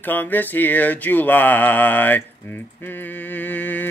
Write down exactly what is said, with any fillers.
Come this here July. Mm-hmm.